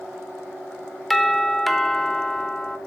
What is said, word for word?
(no speech)